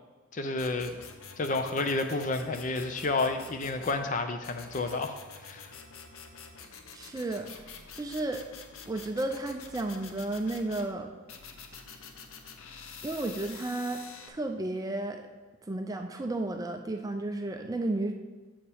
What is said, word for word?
就是这种合理的部分，感觉也是需要一定的观察力才能做到。是，就是我觉得他讲的那个，因为我觉得他特别怎么讲触动我的地方，就是那个女